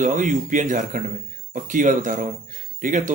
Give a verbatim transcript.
UP and Jharkhand में, पक्की बात बता रहा हूँ, ठीक है। तो